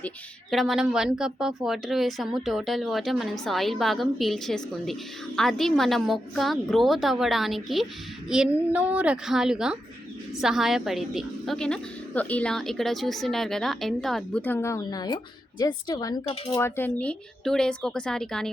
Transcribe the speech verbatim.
ఇక్కడ మనం one cup of water వేసాము. టోటల్ వాటర్ మనం సాయిల్ భాగం పీల్చేసుకుంది. అది మన మొక్క గ్రోత్ అవ్వడానికి ఎన్నో రకాలుగా సహాయపడిద్ది. ఓకేనా? సో ఇలా ఇక్కడ చూస్తున్నారు కదా ఎంత అద్భుతంగా ఉన్నాయో. జస్ట్ వన్ కప్ వాటర్ని టూ డేస్కి ఒకసారి కానీ